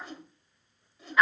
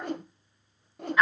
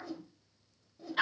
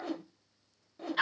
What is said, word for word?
(no speech)